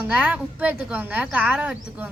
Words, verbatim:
உப்பு எடுத்துக்கோங்க, காரம் எடுத்துக்கோங்க.